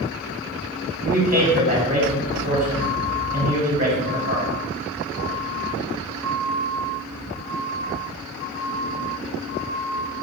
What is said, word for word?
We paid for that great misfortune and nearly wrecked the car.